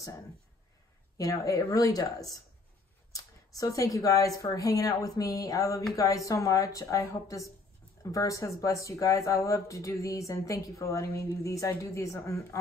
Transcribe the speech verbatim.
person. You know, it really does. So thank you guys for hanging out with me. I love you guys so much. I hope this verse has blessed you guys. I love to do these, and thank you for letting me do these. I do these on,